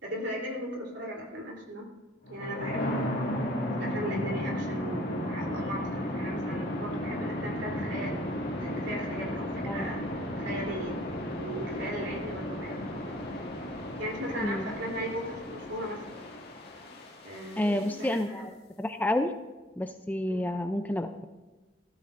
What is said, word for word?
لكن في الأجنبي ممكن أتفرج على أفلام أكشن أه. يعني أنا بحب الأفلام الأجنبي أكشن وطبعا يعني أنا مثلا برضه بحب الأفلام بتاعت الخيال اللي فيها خيال أو فكرة خيالية. الخيال العلمي برضه بحبه. يعني أنت مثلا عارفة أفلام هاري بوتر مشهورة مثلا آه، آه بصي انا بتابعها قوي، بس آه، ممكن ابقى